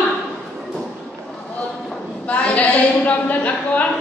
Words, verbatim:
Tidak ada problem aku.